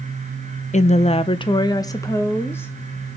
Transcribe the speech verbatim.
In the laboratory, I suppose?